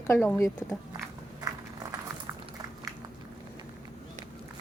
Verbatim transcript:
색깔 너무 예쁘다.